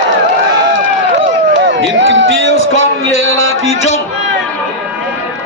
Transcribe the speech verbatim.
Nhìn kinh tiêu con nhẹ là kỳ trung